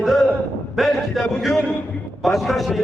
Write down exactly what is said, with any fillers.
Belki de bugün başka şey